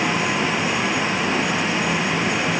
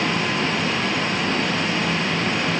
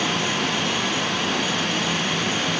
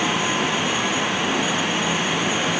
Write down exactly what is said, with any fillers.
(no speech)